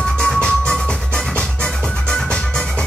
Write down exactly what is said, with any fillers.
(no speech)